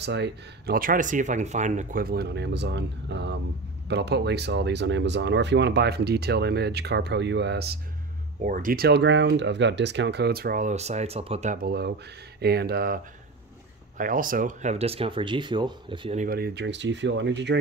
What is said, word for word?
site, and I'll try to see if I can find an equivalent on Amazon, um, but I'll put links to all these on Amazon. Or if you want to buy from Detailed Image, CarPro U S, or Detail Ground, I've got discount codes for all those sites. I'll put that below. And uh, I also have a discount for G Fuel if anybody drinks G Fuel energy drink.